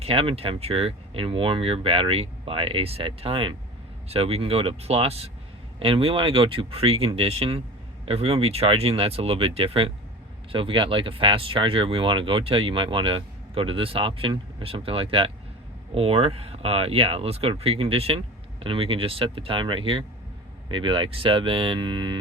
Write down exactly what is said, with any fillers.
cabin temperature and warm your battery by a set time. So we can go to plus, and we want to go to precondition. If we're going to be charging, that's a little bit different. So if we got like a fast charger we want to go to, you might want to go to this option or something like that. Or uh, yeah, let's go to precondition, and then we can just set the time right here, maybe like seven